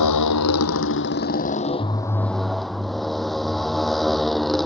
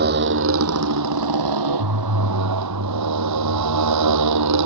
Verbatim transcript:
(no speech)